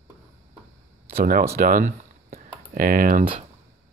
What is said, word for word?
So now it's done, and